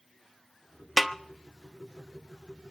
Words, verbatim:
(no speech)